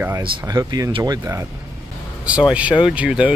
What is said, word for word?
Guys, I hope you enjoyed that. So I showed you those